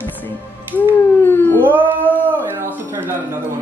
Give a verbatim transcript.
Let's see. Ooh. Whoa! And it also turns out another one.